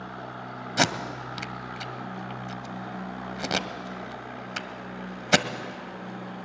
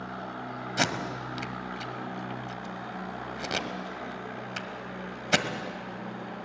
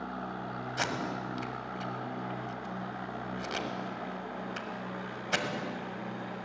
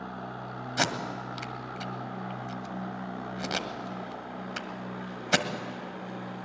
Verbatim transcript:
(no speech)